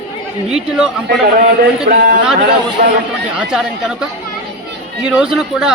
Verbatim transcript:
నీటిలో అంపడం అనేటువంటిది అనాదిగా వస్తున్నటువంటి ఆచారం కనుక ఈ రోజున కూడా